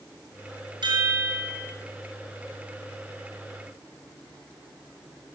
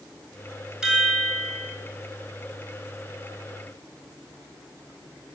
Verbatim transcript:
(no speech)